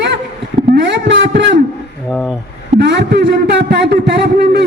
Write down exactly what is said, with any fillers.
మేము మాత్రం భారతీయ జనతా పార్టీ తరఫు నుండి